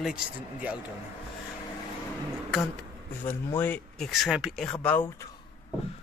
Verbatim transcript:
Licht zit in die auto. Aan de kant is wat mooi. Kijk, schermpje ingebouwd.